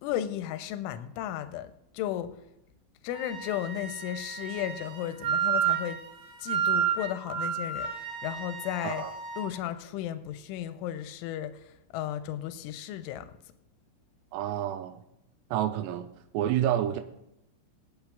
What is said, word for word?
恶意还是蛮大的，就真正只有那些失业者或者怎么他们才会嫉妒过得好那些人，然后在路上出言不逊或者是呃种族歧视这样子。哦，那我可能我遇到的无家